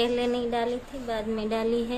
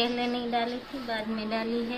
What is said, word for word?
पहले नहीं डाली थी, बाद में डाली है।